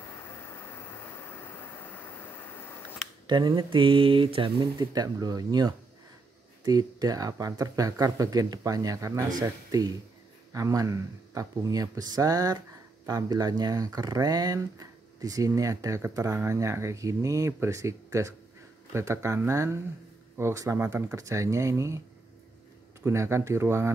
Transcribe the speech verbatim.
Dan ini dijamin tidak blonyo, tidak apa terbakar bagian depannya karena safety, aman. Tabungnya besar, tampilannya keren. Di sini ada keterangannya kayak gini, bersih gas bertekanan. Oh, keselamatan kerjanya ini gunakan di ruangan